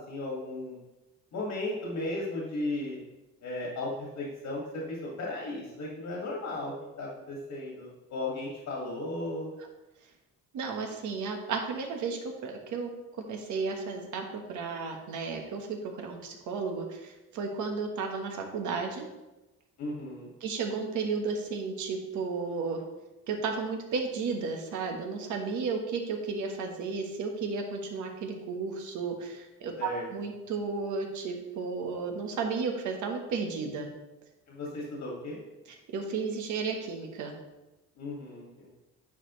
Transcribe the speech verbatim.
assim, algum momento mesmo de, eh, autorreflexão que você pensou: "Espera aí, isso daqui não é normal, o que que tá acontecendo?" Ou alguém te falou? Não, assim, a a primeira vez que eu pra que eu comecei a faz a procurar, né, que eu fui procurar um psicólogo, foi quando eu estava na faculdade, Uhum. que chegou um período, assim, tipo, que eu estava muito perdida, sabe, eu não sabia o que que eu queria fazer, se eu queria continuar aquele curso, eu estava Certo. muito, tipo, não sabia o que fazer, estava muito perdida. E você estudou o quê? Eu fiz engenharia química. Uhum.